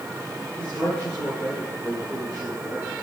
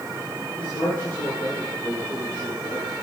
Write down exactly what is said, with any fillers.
These directions are okay.